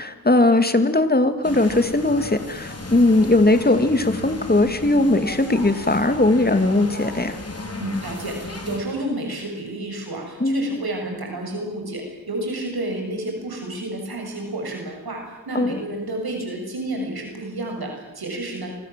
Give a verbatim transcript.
呃，什么都能碰撞出新东西。嗯，有哪种艺术风格是用美食比喻反而容易让人误解的呀？了解，有时候用美食比喻艺术啊，确实嗯，会让人感到一些误解，尤其是对那些不熟悉的菜系或者是文化。那每个哦，人的味觉的经验呢也是不一样的，解释时呢